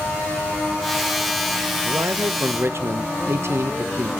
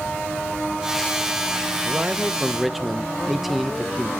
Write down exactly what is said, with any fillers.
Arrival from Richmond, eighteen fifteen.